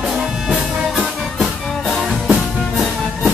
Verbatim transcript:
(no speech)